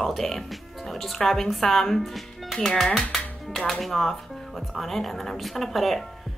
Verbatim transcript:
all day. So just grabbing some here, dabbing off what's on it, and then I'm just gonna put it